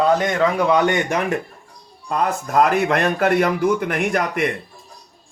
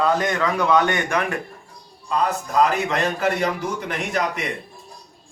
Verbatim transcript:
काले रंग वाले दंड पास धारी भयंकर यमदूत नहीं जाते।